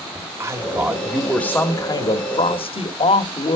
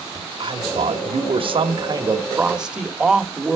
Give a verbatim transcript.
I thought you were some kind of frosty off-world